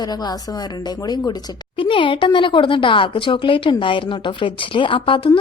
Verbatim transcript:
ഓരോ ഗ്ലാസ് വേറെയും കൂടിയും കുടിച്ചിട്ട് പിന്നെ ഏട്ടൻ തന്നെ കൊടുത്ത ഡാർക്ക് ചോക്ലേറ്റ് ഉണ്ടായിരുന്നു കേട്ടോ ഫ്രിഡ്ജില്. അപ്പൊ അതൊന്നും